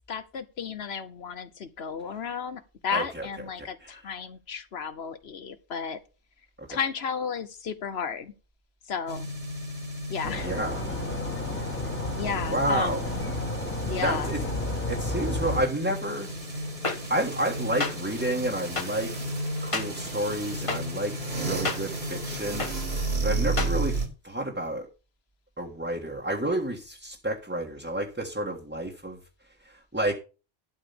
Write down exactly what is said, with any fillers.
that's the theme that I wanted to go around. That Okay, okay, and like okay. a time travel y, but Okay. time travel is super hard. So yeah, Yeah. yeah, um, Wow. That yeah, it, it seems real. I've never. I I like reading and I like cool stories and I like really good fiction, but I've never really thought about a writer. I really respect writers. I like the sort of life of like